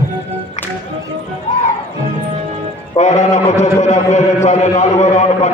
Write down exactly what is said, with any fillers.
కోడాన కొత్త చోట చాలు నాలుగో రౌండ్